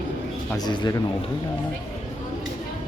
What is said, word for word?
Azizlerin olduğu yerler.